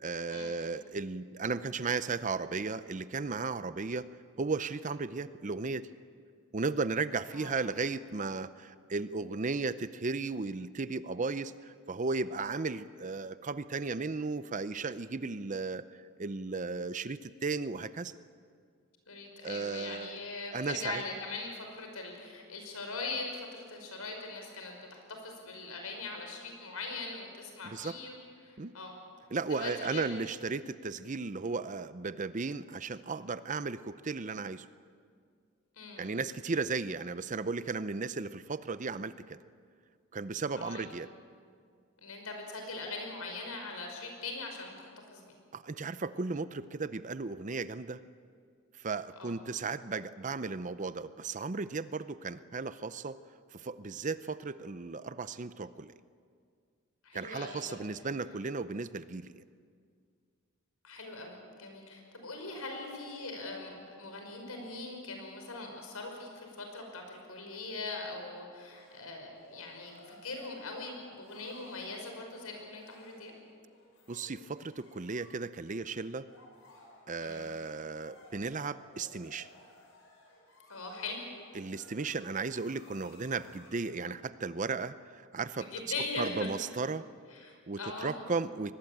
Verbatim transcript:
آآ ال أنا ما كانش معايا ساعتها عربية، اللي كان معاه عربية هو شريط عمرو دياب، الأغنية دي، ونفضل نرجّع فيها لغاية ما الأغنية تتهري والتيب يبقى بايظ، فهو يبقى عامل آآ copy تانية منّه فيش يجيب ال ال الشريط التاني وهكذا. شريط أيوه، آآ يعني أنا بترجع ساعت لكمان فقرة ال الشرايط، فترة الشرايط الناس كانت بتحتفظ بالأغاني على شريط معيّن وتسمع بالضبط، فيه، إمم. آه، لأ وأنا دلوقتي اللي اشتريت التسجيل اللي هو آآ ببابين عشان أقدر أعمل الكوكتيل اللي أنا عايزه. إمم، يعني ناس كتيرة زيي يعني، بس أنا باقول لِك أنا من الناس اللي في الفترة دي عملت كده، وكان بسبب آه، عمرو دياب. إن أنت بتسجّل أغاني معيّنة على شريط تاني عشان تحتفظ بيه، آه، أنتِ عارفة كل مطرب كده بيبقى له أغنية جامدة، فكنت آه، ساعات باج باعمل الموضوع دوّة، بس عمرو دياب برضه كان حالة خاصة في ف بالذات فترة الأربع سنين بتوع الكلية، كان حلو حالة أوي، خاصة طب بالنسبة لنا كلنا وبالنسبة لجيلي يعني. حلو أوي، جميل. طب قُل لي هل في آمم، مغنيين تانيين كانوا مثلًا أثّروا فيك في الفترة بتاعة الكلية أو آآ، يعني فاكرهم أوي بأغنية مميزة برضه زي أغنية عمرو دياب؟ بُصّي في فترة الكلية كده كان ليّا شلة إمم، آآ بنلعب استيميشن. آه حلو، الاستيميشن أنا عايز أقول لِك كنا واخدينها بجدية، يعني حتى الورقة عارفة جدية بتتسطر بمسطرة آه، وتترقم وت